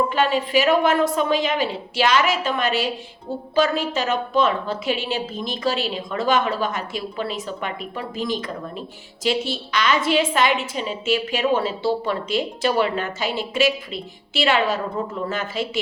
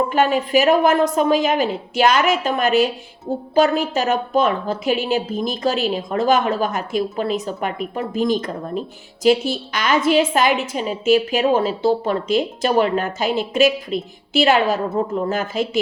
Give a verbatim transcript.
રોટલાને ફેરવવાનો સમય આવે ને ત્યારે તમારે ઉપરની તરફ પણ હથેળીને ભીની કરીને હળવા હળવા હાથે ઉપરની સપાટી પણ ભીની કરવાની, જેથી આ જે સાઈડ છે ને તે ફેરવો ને તો પણ તે ચવડ ના થાય ને ક્રેક ફ્રી તિરાડવાળો રોટલો ના થાય તે